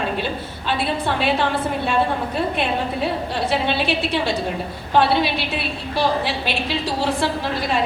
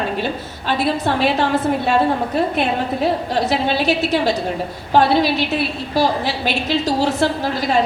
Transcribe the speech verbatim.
ആണെങ്കിലും അധികം സമയതാമസമില്ലാതെ നമുക്ക് കേരളത്തിൽ ജനങ്ങളിലേക്ക് എത്തിക്കാൻ പറ്റുന്നുണ്ട്. അപ്പോൾ അതിന് വേണ്ടിയിട്ട് ഇപ്പോൾ ഞാൻ മെഡിക്കൽ ടൂറിസം എന്നുള്ളൊരു കാര്യം